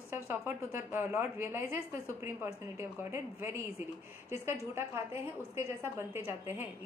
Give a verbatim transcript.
yourselves offered to the uh, Lord realizes the supreme personality of Godhead very easily. जिसका झूठा खाते हैं उसके जैसा बनते जाते हैं.